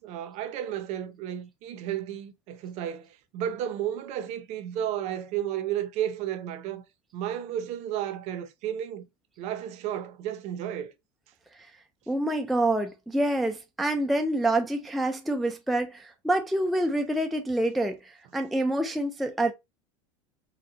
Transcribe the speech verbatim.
Uh, I tell myself like eat healthy, exercise. But the moment I see pizza or ice cream or even a cake for that matter, my emotions are kind of screaming. Life is short. Just enjoy it. Oh my god, yes. And then logic has to whisper, but you will regret it later. And emotions are